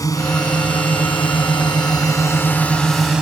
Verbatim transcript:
(no speech)